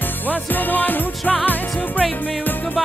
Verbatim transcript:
Was you the one who tried to break me with goodbye?